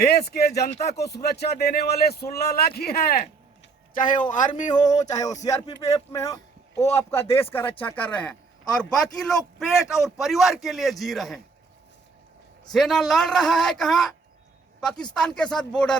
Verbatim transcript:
देश के जनता को सुरक्षा देने वाले सोलह लाख ही हैं, चाहे वो आर्मी हो, चाहे वो सीआरपीएफ में हो, वो आपका देश का रक्षा कर रहे हैं और बाकी लोग पेट और परिवार के लिए जी रहे हैं। सेना लड़ रहा है कहाँ? पाकिस्तान के साथ बॉर्डर